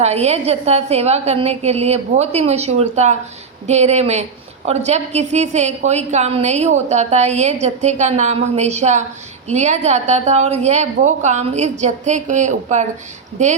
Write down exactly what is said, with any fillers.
यह जत्था सेवा करने के लिए बहुत ही मशहूर था डेरे में, और जब किसी से कोई काम नहीं होता था यह जत्थे का नाम हमेशा लिया जाता था और यह वो काम इस जत्थे के ऊपर दे